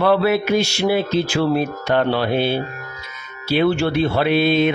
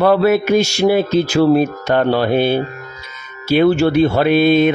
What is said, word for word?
হবে কৃষ্ণে কিছু মিথ্যা নহে। কেউ যদি হরে